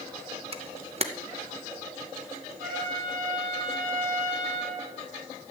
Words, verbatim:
(no speech)